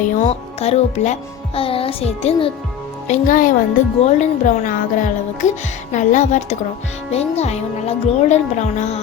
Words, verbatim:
கருவேப்பிலை அதெல்லாம் சேர்த்து இந்த வெங்காயம் வந்து கோல்டன் ப்ரௌன் ஆகிற அளவுக்கு நல்லா வறுத்துக்கணும். வெங்காயம் நல்லா கோல்டன் ப்ரௌனாக